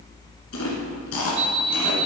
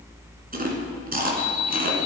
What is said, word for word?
(no speech)